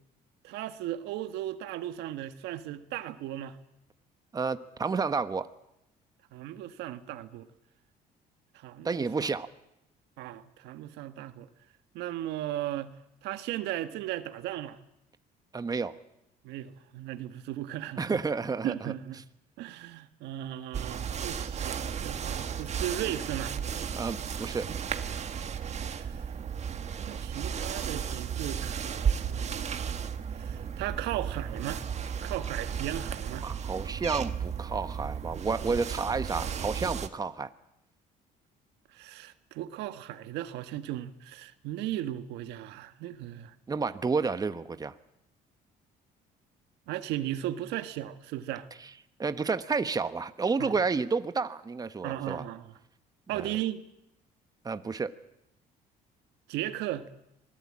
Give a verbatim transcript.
它是欧洲大陆上的算是大国吗？呃，谈不上大国，谈不上大国，谈但不上也不小。啊，谈不上大国。那么它现在正在打仗吗？呃，没有。没有，那就不是乌克兰了。嗯，不不是瑞士吗？呃，不是。那其他的几个它靠海吗？靠海沿海吗？好像不靠海吧？我我得查一查，好像不靠海。不靠海的，好像就内陆国家那个，那蛮多的那个国家。而且你说不算小，是不是啊？呃，不算太小吧？欧洲国家也都不大，应该啊说是吧？啊啊！奥地利、呃，不是。捷克、